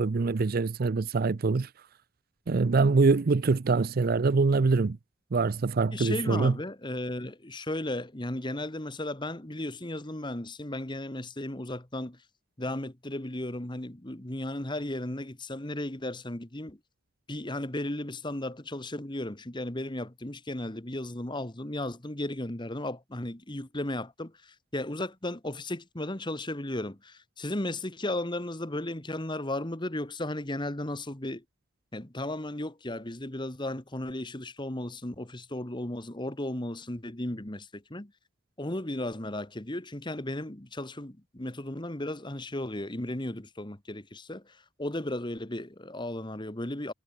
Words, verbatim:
yapabilme becerisine de sahip olur. Ee, Ben bu, bu tür tavsiyelerde bulunabilirim. Varsa farklı bir Şey mi soru. abi? Ee, şöyle yani genelde mesela ben biliyorsun yazılım mühendisiyim. Ben gene mesleğimi uzaktan devam ettirebiliyorum. Hani bu dünyanın her yerine gitsem, nereye gidersem gideyim bir hani belirli bir standartta çalışabiliyorum. Çünkü hani benim yaptığım iş genelde bir yazılımı aldım, yazdım, geri gönderdim. Up- Hani yükleme yaptım. Yani uzaktan ofise gitmeden çalışabiliyorum. Sizin mesleki alanlarınızda böyle imkanlar var mıdır? Yoksa hani genelde nasıl bir yani tamamen yok ya bizde biraz daha hani konuyla işi dışta olmalısın, ofiste orada olmalısın, orada olmalısın dediğim bir meslek mi? Onu biraz merak ediyor. Çünkü hani benim çalışma metodumdan biraz hani şey oluyor, imreniyor dürüst olmak gerekirse. O da biraz öyle bir alan arıyor. Böyle bir